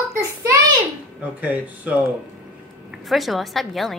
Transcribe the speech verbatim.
The same. Okay, so. First of all, stop yelling.